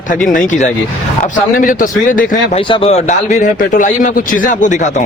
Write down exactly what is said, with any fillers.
ठगी नहीं की जाएगी। आप सामने में जो तस्वीरें देख रहे हैं भाई साहब डाल भी रहे हैं पेट्रोल। आइए मैं कुछ चीजें आपको दिखाता हूँ।